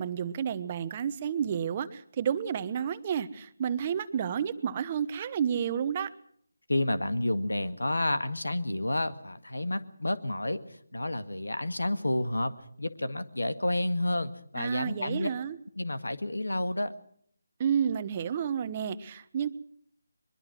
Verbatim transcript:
Mình dùng cái đèn bàn có ánh sáng dịu á, thì đúng như bạn nói nha, mình thấy mắt đỡ nhức mỏi hơn khá là nhiều luôn đó. Khi mà bạn dùng đèn có ánh sáng dịu á, và thấy mắt bớt mỏi, đó là vì á, ánh sáng phù hợp giúp cho mắt dễ quen hơn và giảm À, cảm vậy giác hả? khi mà phải chú ý lâu đó. Ừm, mình hiểu hơn rồi nè. Nhưng